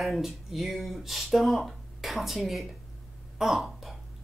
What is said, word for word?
and you start cutting it up